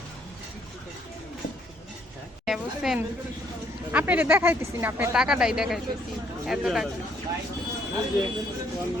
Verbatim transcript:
বুঝছেন, আপনি এটা দেখাইতেছি না, আপনি টাকাটাই দেখাইতেছি এত টাকা।